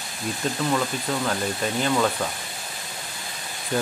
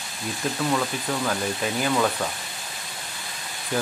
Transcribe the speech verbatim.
വിത്തിട്ട് മുളപ്പിച്ചതൊന്നുമല്ല, തനിയെ മുളച്ചാ.